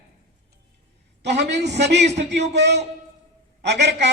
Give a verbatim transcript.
तो हम इन सभी स्थितियों को अगर